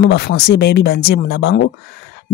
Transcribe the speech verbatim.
ba français ba yebi banzemu na bango